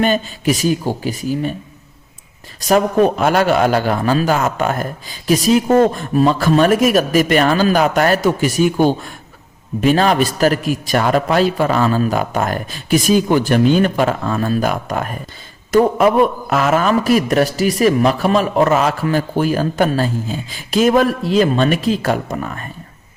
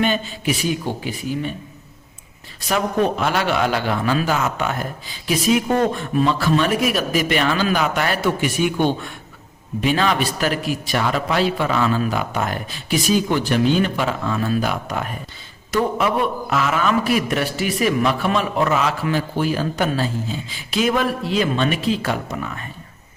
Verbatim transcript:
में, किसी को किसी में। सबको अलग अलग आनंद आता है। किसी को मखमल के गद्दे पे आनंद आता है तो किसी को बिना बिस्तर की चारपाई पर आनंद आता है, किसी को जमीन पर आनंद आता है। तो अब आराम की दृष्टि से मखमल और राख में कोई अंतर नहीं है, केवल ये मन की कल्पना है।